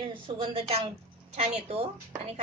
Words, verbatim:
सुगंध छान येतो आणि